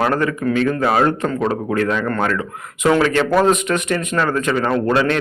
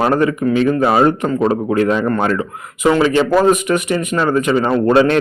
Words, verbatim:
மனதிற்கு மிகுந்த அழுத்தம் கொடுக்கக்கூடியதாக மாறிடும். ஸோ உங்களுக்கு எப்போது ஸ்ட்ரெஸ் டென்ஷனாக இருந்துச்சு அப்படின்னா உடனே